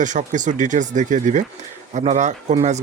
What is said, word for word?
সব কিছু ডিটেলস দেখিয়ে দিবে আপনারা কোন ম্যাচ